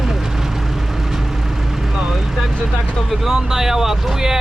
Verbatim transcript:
No i także tak to wygląda, ja ładuję